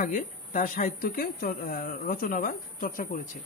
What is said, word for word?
আগে তার সাহিত্যকে রচনা বা চর্চা করেছে।